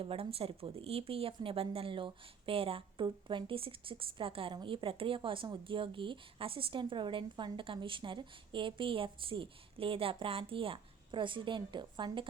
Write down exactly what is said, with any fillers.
ఇవ్వడం సరిపోదు. ఈపీఎఫ్ నిబంధనలో పేరా టూ ట్వంటీ సిక్స్ సిక్స్ ప్రకారం ఈ ప్రక్రియ కోసం ఉద్యోగి assistant provident fund commissioner, APFC లేదా ప్రాంతీయ ప్రొవిడెంట్ ఫండ్